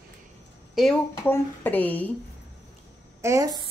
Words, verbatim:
Eu comprei essa